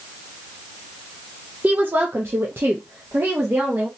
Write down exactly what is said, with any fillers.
He was welcome to it too, for he was the only